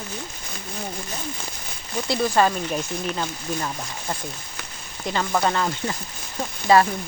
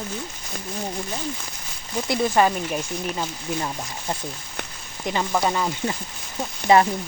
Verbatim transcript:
Pag umuulan. Buti doon sa amin guys, hindi na binabaha kasi tinambakan namin ng daming